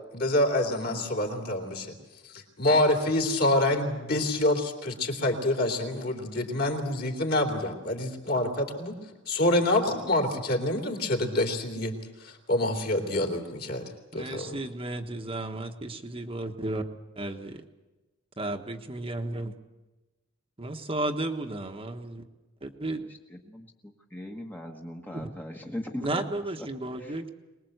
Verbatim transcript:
بذار از من صحبتم تمام بشه. معارفه سارنگ بسیار سوپر، چه فکتای قشنگی بود. جدی من روز یک نبودم ولی معرفت خوب بود. سورنا خوب معرفی کرد، نمیدونم چرا داشتی دیگه با مافیا دیالوگ میکردی. مرسی مهدی، زحمت کشیدی بازی را کردی، تبریک میگم. من ساده بودم، من خیلی خیلی مظلوم پرپرش نه داداش این بازی